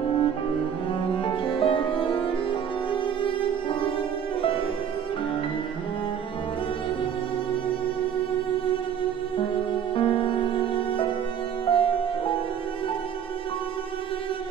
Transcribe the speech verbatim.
(no speech)